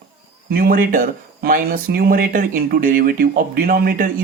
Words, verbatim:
numerator minus numerator into derivative of denominator is